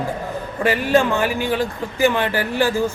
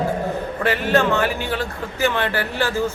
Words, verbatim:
അവിടെ എല്ലാ മാലിന്യങ്ങളും കൃത്യമായിട്ട് എല്ലാ ദിവസവും